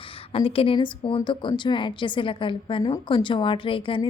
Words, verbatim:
అందుకే నేను స్పూన్తో కొంచెం యాడ్ చేసి ఇలా కలిపాను. కొంచెం వాటర్ వేయగానే